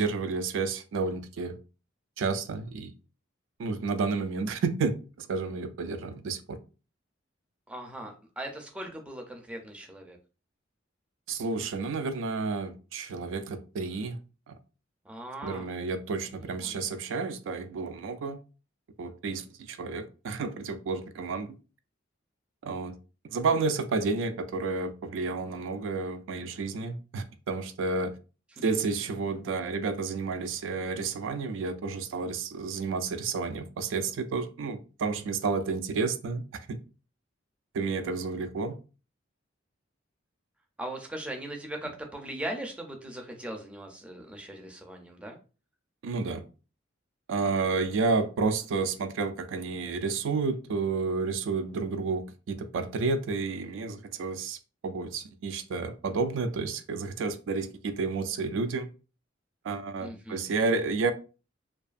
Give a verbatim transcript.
поддерживали связь довольно-таки часто и, ну, на данный момент, скажем, ее поддерживаем до сих пор. Ага, а это сколько было конкретно человек? Слушай, ну, наверное, человека три, а, с А, которыми я точно прямо понял. сейчас общаюсь. Да, их было много. Было три из пяти человек противоположной команды. Вот. Забавное совпадение, которое повлияло на многое в моей жизни, потому что вследствие чего, да, ребята занимались, э, рисованием, я тоже стал рис заниматься рисованием впоследствии тоже, ну, потому что мне стало это интересно, и меня это завлекло. А вот скажи, они на тебя как-то повлияли, чтобы ты захотел заниматься, э, начать рисованием, да? Ну да. А, я просто смотрел, как они рисуют, э, рисуют друг другу какие-то портреты, и мне захотелось попробовать нечто подобное, то есть захотелось подарить какие-то эмоции людям. А, то Мгм. есть я я